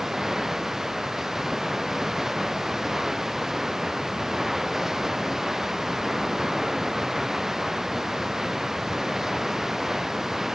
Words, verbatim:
(no speech)